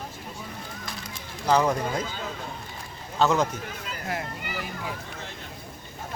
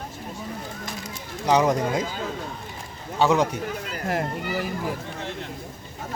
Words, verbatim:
আগরবাতি না ভাই, আগরবাতি, হ্যাঁ এগুলো ইন্ডিয়ান।